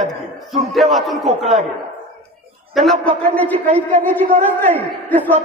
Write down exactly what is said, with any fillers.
सुंठे वाचून खोकला गेला. त्यांना पकडण्याची कैद करण्याची गरज नाही, ते स्वतः